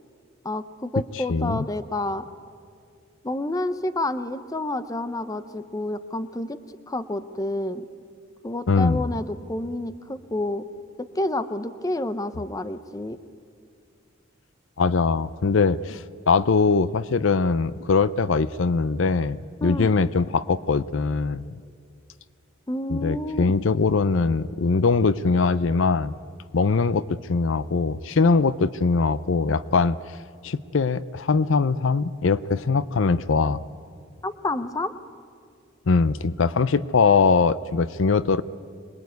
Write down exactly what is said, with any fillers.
아 그것보다 그치. 내가 먹는 시간이 일정하지 않아 가지고 약간 불규칙하거든. 그것 음. 때문에도 고민이 크고 늦게 자고 늦게 일어나서 말이지. 맞아. 근데 나도 사실은 그럴 때가 있었는데 응. 요즘에 좀 바꿨거든. 근데 음. 개인적으로는 운동도 중요하지만 먹는 것도 중요하고 쉬는 것도 중요하고 약간 쉽게 삼삼삼 이렇게 생각하면 좋아. 삼삼삼? 음, 그러니까 삼십 퍼센트 그러니까 중요도